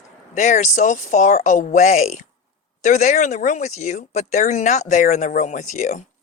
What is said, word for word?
They're so far away. They're there in the room with you, but they're not there in the room with you.